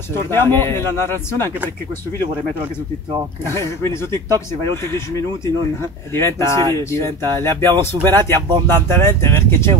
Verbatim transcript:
Torniamo che... nella narrazione, anche perché questo video vorrei metterlo anche su TikTok, quindi su TikTok se vai oltre dieci minuti non, diventa, non si riesce. Diventa, li abbiamo superati abbondantemente perché c'è